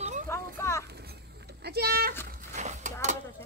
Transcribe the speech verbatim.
Tahu kah? Aja.